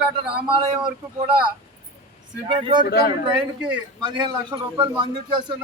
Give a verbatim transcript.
పేట రామాలయం వరకు కూడా సిమెంట్ రోడ్ డ్రైన్ కి పదిహేను లక్షల రూపాయలు మంజూరు చేస్తున్నారు.